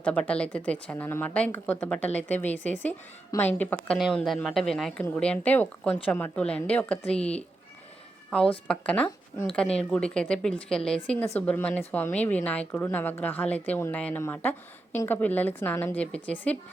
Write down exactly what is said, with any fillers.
కొత్త బట్టలు అయితే తెచ్చాను అనమాట. ఇంకా కొత్త బట్టలు అయితే వేసేసి మా ఇంటి పక్కనే ఉందన్నమాట వినాయకుని గుడి. అంటే ఒక కొంచెం అటులేండి, ఒక త్రీ హౌస్ పక్కన. ఇంకా నేను గుడికి అయితే పిలుచుకెళ్ళేసి ఇంకా సుబ్రహ్మణ్య స్వామి, వినాయకుడు, నవగ్రహాలు అయితే ఉన్నాయన్నమాట. ఇంకా పిల్లలకి స్నానం చేపించేసి